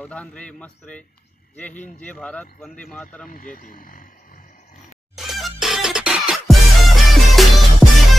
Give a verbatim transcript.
सावधान रहे, मस्त रहे। जय हिंद, जय भारत, वंदे मातरम, जय भीम।